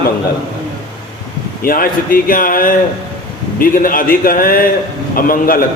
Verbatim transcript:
मंगल। यहाँ स्थिति क्या है, विघ्न अधिक है, अमंगल